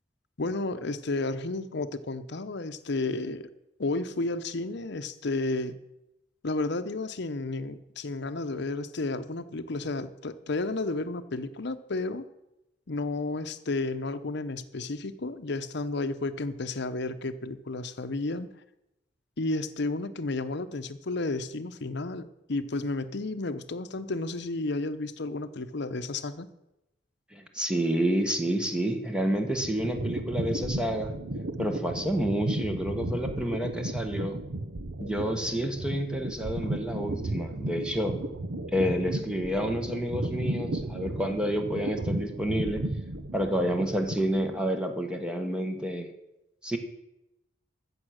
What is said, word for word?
Bueno, este, al fin, como te contaba, este, hoy fui al cine, este, la verdad iba sin, nin- sin ganas de ver, este, alguna película, o sea, tra- traía ganas de ver una película, pero no, este, no alguna en específico. Ya estando ahí fue que empecé a ver qué películas habían, y este, una que me llamó la atención fue la de Destino Final, y pues me metí, me gustó bastante. No sé si hayas visto alguna película de esa saga. Sí, sí, sí, realmente sí vi una película de esa saga, pero fue hace mucho, yo creo que fue la primera que salió. Yo sí estoy interesado en ver la última. De hecho, eh, le escribí a unos amigos míos a ver cuándo ellos podían estar disponibles para que vayamos al cine a verla, porque realmente sí.